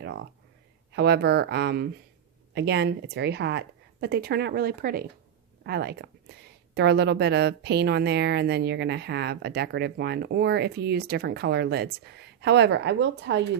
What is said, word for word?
at all. However, um, again, it's very hot, but they turn out really pretty. I like them. Throw a little bit of paint on there, and then you're going to have a decorative one, or if you use different color lids. However, I will tell you